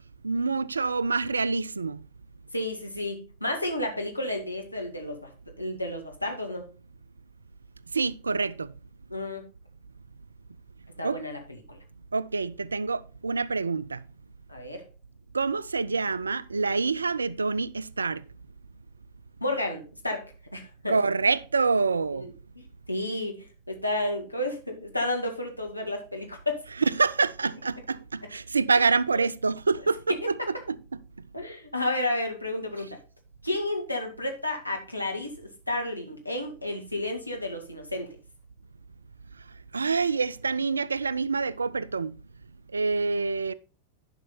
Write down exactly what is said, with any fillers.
mucho más realismo. Sí, sí, sí. Más en la película el de, este, el de, los, el de los bastardos, ¿no? Sí, correcto. Mm. Está oh. buena la película. Ok, te tengo una pregunta. A ver. ¿Cómo se llama la hija de Tony Stark? Morgan Stark. Correcto. Sí, está, ¿cómo es? Está dando frutos ver las películas. Si pagaran por esto. Sí. A ver, a ver, pregunta, pregunta. ¿Quién interpreta a Clarice Starling en El silencio de los inocentes? Ay, esta niña que es la misma de Copperton. Eh,